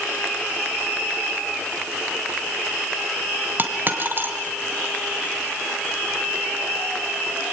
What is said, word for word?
(no speech)